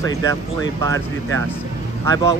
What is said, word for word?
Definitely buy the City Pass. I bought